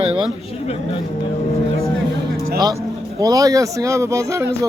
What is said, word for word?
Hayvan. Ha, kolay gelsin abi, pazarınız olsun.